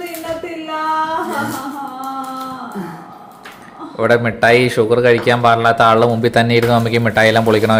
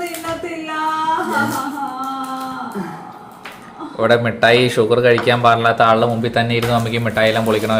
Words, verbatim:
ഇവിടെ മിഠായി ഷുഗർ കഴിക്കാൻ പാടില്ലാത്ത ആളുടെ മുമ്പിൽ തന്നെ ഇരുന്ന് നമുക്ക് മിഠായി എല്ലാം പൊളിക്കണം.